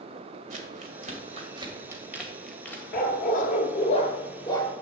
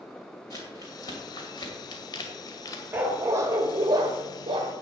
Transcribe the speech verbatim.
(no speech)